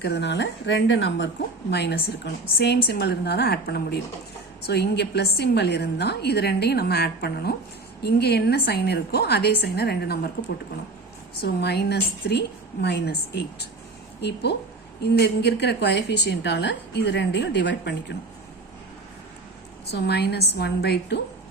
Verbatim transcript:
இருக்கிறதுனால ரெண்டு நம்பருக்கும் மைனஸ் இருக்கணும். சேம் சிம்பிள் இருந்தால் தான் ஆட் பண்ண முடியும். ஸோ இங்கே ப்ளஸ் சிம்பிள் இருந்தால் இது ரெண்டையும் நம்ம ஆட் பண்ணணும். இங்கே என்ன சைன் இருக்கோ அதே சைனை ரெண்டு நம்பருக்கு போட்டுக்கணும். So minus three minus eight. இப்போ இந்த இங்கே இருக்கிற கோஎஃபிஷியன்ட்டால் இது ரெண்டையும் டிவைட் பண்ணிக்கணும். So minus one by two